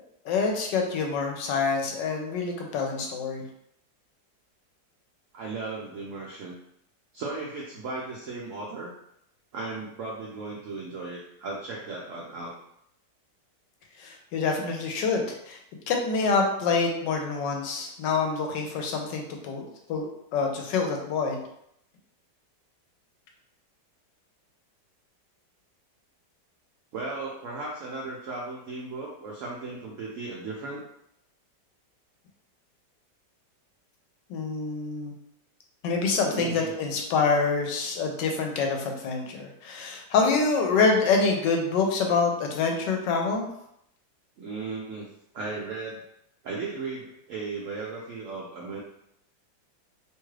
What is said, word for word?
It's got humor, science, and really compelling story. I love immersion. So if it's by the same author, I'm probably going to enjoy it. I'll check that one out. You definitely should. It kept me up late more than once. Now I'm looking for something to pull, pull uh, to fill that void. Well, perhaps another travel theme book or something completely different. Mm, maybe something that inspires a different kind of adventure. Have you read any good books about adventure travel? Mm, I read, I did read a biography of Amer-